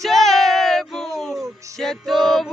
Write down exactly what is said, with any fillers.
সে বুক সে তো